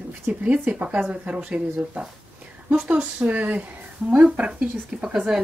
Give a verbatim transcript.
в теплице и показывает хороший результат. Ну что ж, мы практически показали